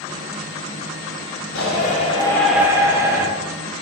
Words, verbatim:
(no speech)